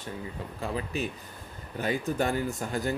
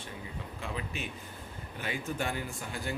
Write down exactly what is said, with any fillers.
కాబట్టి రైతు దానిని సహజంగా